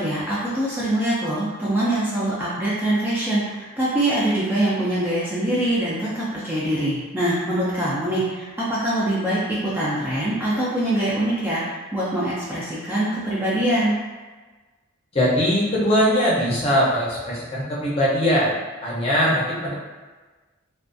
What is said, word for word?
Ya, aku tuh sering lihat loh teman yang selalu update tren fashion, tapi ada juga yang punya gaya sendiri dan tetap percaya diri. Nah, menurut kamu nih, apakah lebih baik ikutan tren atau punya gaya unik ya buat mengekspresikan kepribadian? Jadi keduanya bisa mengekspresikan kepribadian, hanya mungkin